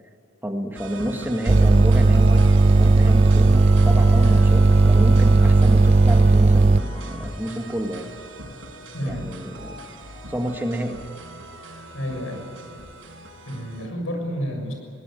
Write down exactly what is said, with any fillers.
فم- فمن نص النهائي او ربع النهائي لغايه لغاية نهائي البطوله، طبعا اول ماتشات كان ممكن احسن ماتشات اتلعبت في الموسم في الموسم كله يعني. يعني سواء ماتش النهائي ايوه ايوه. بشوف برضه ان